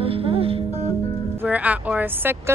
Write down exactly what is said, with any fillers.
We're at our second